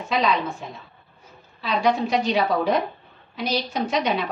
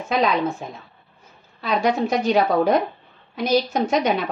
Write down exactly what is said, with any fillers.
असा लाल मसाला, अर्धा चमचा जिरा पावडर आणि एक चमचा धना